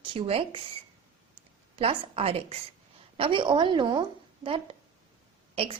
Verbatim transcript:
Q X plus R X. Now we all know that X